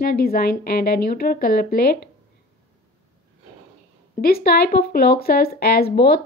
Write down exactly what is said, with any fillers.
design and a neutral color plate. This type of clock serves as both